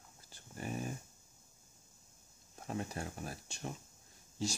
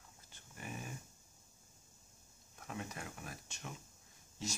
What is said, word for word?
그쪽에 파라메테르가 났죠. 이십